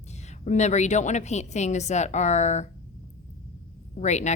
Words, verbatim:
Remember, you don't want to paint things that are right next